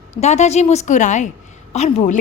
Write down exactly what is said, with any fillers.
दादाजी मुस्कुराए और बोले,